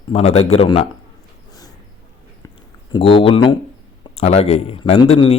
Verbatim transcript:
మన దగ్గర ఉన్న గోవులను అలాగే నందుల్ని